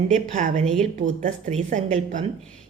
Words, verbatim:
എൻ്റെ ഭാവനയിൽ പൂത്ത സ്ത്രീ സങ്കല്പം